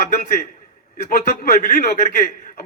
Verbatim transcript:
माध्यम से इस पुस्तक में विलीन होकर के